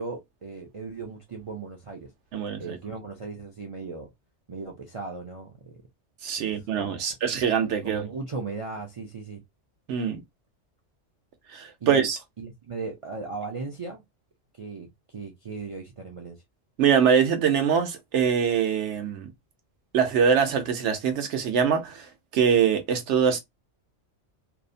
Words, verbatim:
Yo eh, he vivido mucho tiempo en Buenos Aires. En Buenos Eh, el Aires. clima en Buenos Aires es así medio, medio pesado, ¿no? Eh, Sí, es bueno, es, como es gigante, con creo. mucha humedad, sí, sí, sí. Mm. Y, Pues, y decime de, a, a Valencia, ¿qué, qué, qué debería visitar en Valencia? mira, en Valencia tenemos eh, la ciudad de las artes y las ciencias que se llama, que es todo